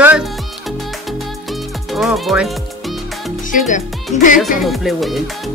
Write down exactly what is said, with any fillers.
Good? Oh boy. Sugar. I just want to play with it.